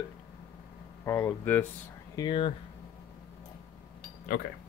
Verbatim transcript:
all of this here. Okay.